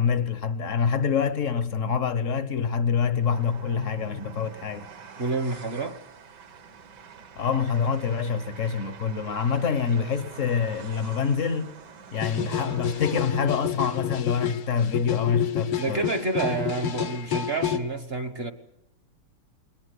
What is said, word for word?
كملت لحد انا لحد دلوقتي، انا في سنه رابعه دلوقتي، ولحد دلوقتي بحضر كل حاجه، مش بفوت حاجه. كل المحاضرات. اه محاضرات يا باشا وسكاشن وكله، مع عامه يعني بحس آه، لما بنزل يعني بح- بفتكر حاجه اسرع، مثلا لو انا شفتها في فيديو او انا شفتها في ده كده ستوري. كده، أنا ما بشجعش الناس تعمل كده.